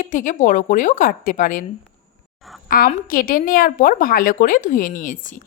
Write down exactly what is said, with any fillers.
এর থেকে বড় করেও কাটতে পারেন। আম কেটে নেওয়ার পর ভালো করে ধুয়ে নিয়েছি।